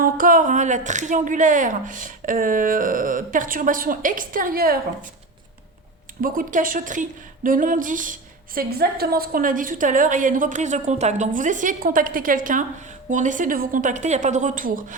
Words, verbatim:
Encore, hein, la triangulaire, euh, perturbation extérieure, beaucoup de cachotterie, de non-dit. C'est exactement ce qu'on a dit tout à l'heure et il y a une reprise de contact. Donc vous essayez de contacter quelqu'un ou on essaie de vous contacter, il n'y a pas de retour.